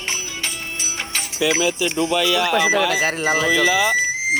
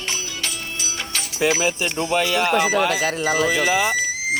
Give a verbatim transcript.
প্রেমেতে ডুবাইয়া আমার রইলা